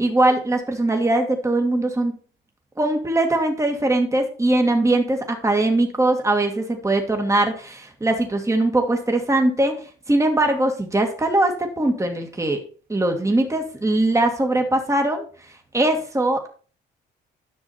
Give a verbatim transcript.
Igual las personalidades de todo el mundo son completamente diferentes y en ambientes académicos a veces se puede tornar la situación un poco estresante. Sin embargo, si ya escaló a este punto en el que los límites la sobrepasaron, eso